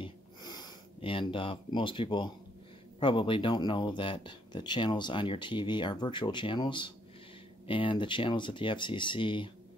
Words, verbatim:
And uh, most people probably don't know that the channels on your T V are virtual channels, and the channels that the F C C